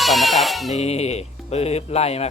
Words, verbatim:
ก่อนนะครับนี่ปึ๊บไล่มา